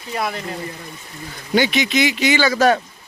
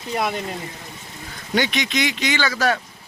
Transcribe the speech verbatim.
ਕੀ ਆ ਦਿੰਦੇ ਨੇ ਨਹੀਂ ਕੀ ਕੀ ਕੀ ਲੱਗਦਾ